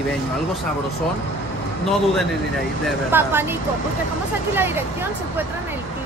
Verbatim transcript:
Algo sabrosón, no duden en ir ahí, de verdad. Papá Nico, porque como aquí la dirección se encuentra en el